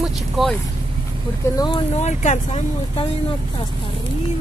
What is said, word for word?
Chicol, porque no, no alcanzamos, está bien hasta arriba.